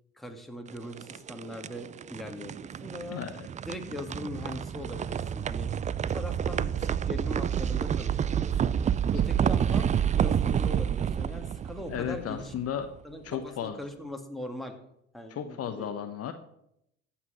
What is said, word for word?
karışımı gömülü sistemlerde ilerleyebilirsin veya evet. direkt yazılım mühendisi olabilirsin. Yani bir taraftan yüksek gerilim hatlarında çalışabilirsin. Öteki taraftan yazılımcı olabilirsin. Yani skala o kadar evet, aslında çok fazla karışmaması normal. Yani çok fazla alan var.